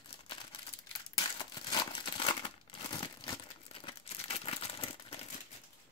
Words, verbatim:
(no speech)